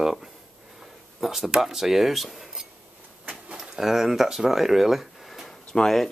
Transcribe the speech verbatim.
So that's the bats I use, and that's about it really. It's my